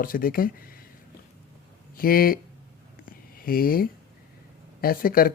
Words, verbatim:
और से देखें, ये हे ऐसे करके